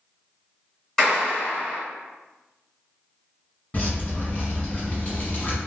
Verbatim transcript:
(no speech)